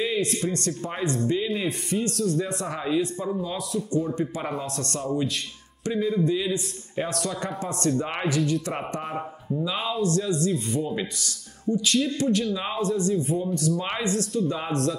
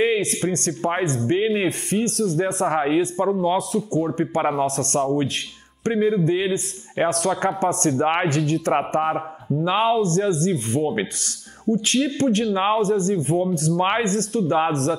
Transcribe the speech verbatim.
Três principais benefícios dessa raiz para o nosso corpo e para a nossa saúde. O primeiro deles é a sua capacidade de tratar náuseas e vômitos. O tipo de náuseas e vômitos mais estudados